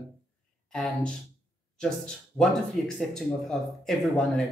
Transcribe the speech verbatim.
and just wonderfully accepting of, of everyone and everything.